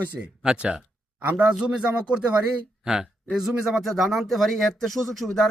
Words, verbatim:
হয়েছে। আচ্ছা, আমরা জমি জমা করতে পারি, হ্যাঁ, এই জমি জমাতে ধান আনতে পারি, এর সুযোগ সুবিধা